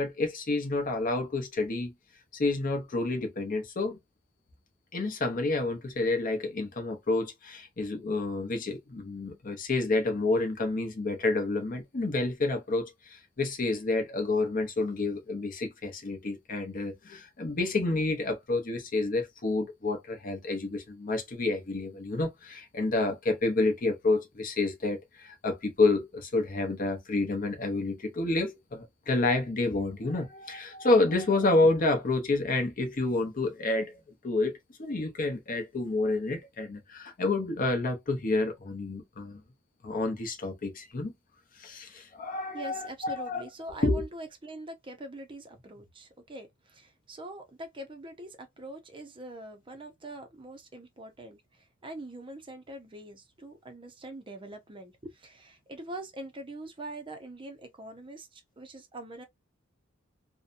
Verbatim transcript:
But if she is not allowed to study, she is not truly dependent. So in summary, I want to say that like income approach is uh, which um, uh, says that a more income means better development, and welfare approach which says that a government should give basic facilities, and uh, a basic need approach which says that food, water, health, education must be available, you know. And the capability approach which says that uh, people should have the freedom and ability to live uh, the life they want, you know. So this was about the approaches, and if you want to add to it, so you can add two more in it, and I would uh, love to hear on you uh, on these topics, you know. Yes, absolutely. So I want to explain the capabilities approach. Okay. So the capabilities approach is uh, one of the most important and human-centered ways to understand development. It was introduced by the Indian economist, which is Amara